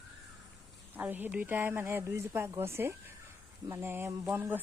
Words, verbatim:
আৰু সেই দুইটাই মানে দুইজোপা গছে মানে বন গছ